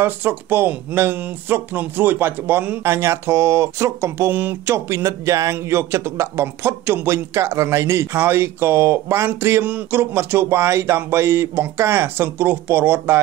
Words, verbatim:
ស្រុកពងនិងស្រុកភ្នំស្រួយបច្ចុប្បន្នអាជ្ញាធរស្រុកកំពុងចុះពិនិត្យយ៉ាងយកចិត្តទុកដាក់បំផុតជុំវិញករណីនេះហើយក៏បានត្រៀមគ្រប់មធ្យោបាយដើម្បីបង្ការសង្គ្រោះពលរដ្ឋ